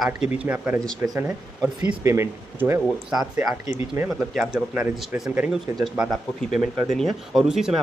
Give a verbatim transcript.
आठ के बीच में आपका रजिस्ट्रेशन है और फीस पेमेंट जो है वो सात से आठ के बीच में है, मतलब कि आप जब अपना रजिस्ट्रेशन करेंगे उसके जस्ट बाद आपको फ़ी पेमेंट कर देनी है और उसी समय